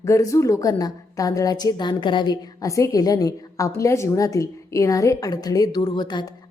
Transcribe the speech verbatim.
गरजू लोकांना तांदळाचे दान करावे. असे केल्याने आपल्या जीवनातील येणारे अडथळे दूर होतात